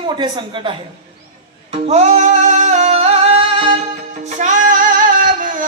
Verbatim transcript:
मोठे संकट आहे हो.